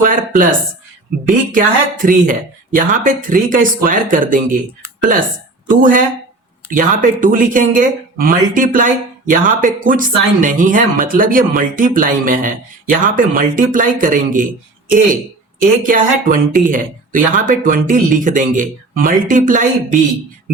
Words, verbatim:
square plus B क्या है, three है, यहां पे थ्री का स्क्वायर कर देंगे, प्लस टू है, यहां पे टू लिखेंगे, मल्टीप्लाई, यहां पे कुछ साइन नहीं है मतलब ये मल्टीप्लाई में है, यहां पे मल्टीप्लाई करेंगे, ए ए क्या है, ट्वेंटी है, तो यहां पे ट्वेंटी लिख देंगे, मल्टीप्लाई बी